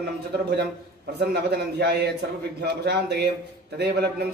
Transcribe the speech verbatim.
चतुर्भुजं प्रसन्नवदनं ध्यायेत् सर्वविघ्नोपशान्तये तदेव लग्नं